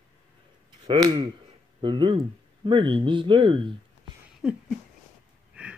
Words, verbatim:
So, hello, my name is Larry.